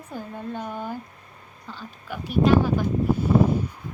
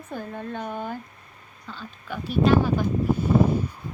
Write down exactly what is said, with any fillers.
สวยร้อนๆเอาเอาที่ตั้งมาก่อน